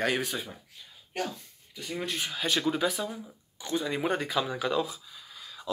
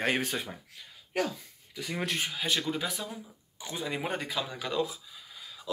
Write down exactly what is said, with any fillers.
Ja, ihr wisst, was ich meine. Ja, deswegen wünsche ich Hashtag gute Besserung. Gruß an die Mutter, die kam dann gerade auch